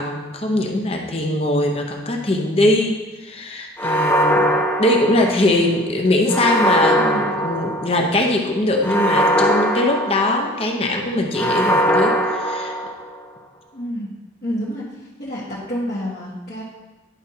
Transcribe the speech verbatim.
không những là thiền ngồi mà còn có thiền đi. À, đi cũng là thiền, miễn sao mà làm cái gì cũng được, nhưng mà trong cái lúc đó cái não của mình chỉ nghĩ một thứ. Ừ, ừ đúng rồi, với lại tập trung vào cái